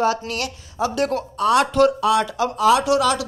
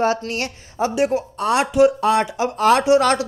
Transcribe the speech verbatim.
बात नहीं है। अब देखो आठ और आठ, अब आठ और आठ